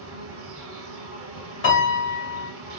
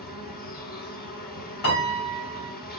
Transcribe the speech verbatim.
(no speech)